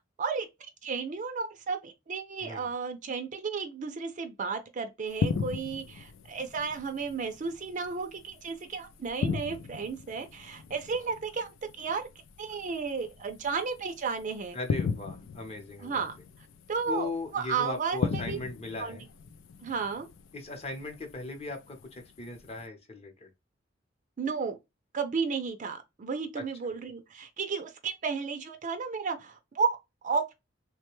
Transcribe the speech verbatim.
और इतने जेन्युइन और सब इतने हुँ, अ, जेंटली एक दूसरे से बात करते हैं, कोई ऐसा हमें महसूस ही ना हो कि, कि जैसे कि हम नए नए फ्रेंड्स हैं। ऐसे ही लगता है कि हम तो कि यार कितने अ, जाने पहचाने हैं। अरे वाह! अमेज़िंग, हाँ, अमेज़िंग। तो तो वो ये जो आवाज आपको में भी असाइनमेंट मिला है, बॉन्डिंग। हाँ। इस असाइनमेंट के पहले भी आपका कुछ एक्सपीरियंस रहा है इससे रिलेटेड? नो, कभी नहीं था। वही तो मैं अच्छा, बोल रही हूँ, क्योंकि उसके पहले जो था ना मेरा, वो